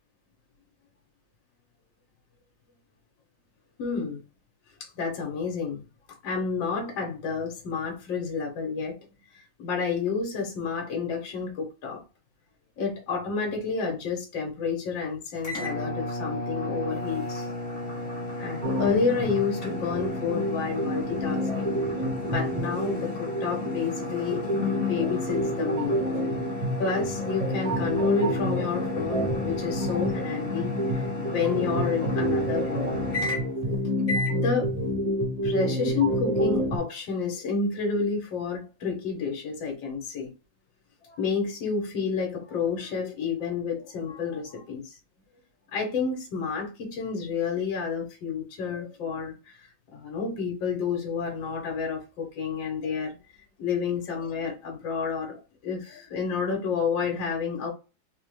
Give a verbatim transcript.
Hmm, that's amazing. I'm not at the smart fridge level yet, but I use a smart induction cooktop. It automatically adjusts temperature and sends alert if something overheats. And earlier I used to burn food while multitasking, but now the cooktop basically babysits the meal. Plus, you can control it from your phone, which is so handy when you're in another room. The precision cooking option is incredibly for tricky dishes, I can say. Makes you feel like a pro chef even with simple recipes. I think smart kitchens really are the future for uh, you know, people those who are not aware of cooking and they are living somewhere abroad, or if in order to avoid having